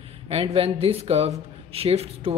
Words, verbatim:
And when this curve shifts towards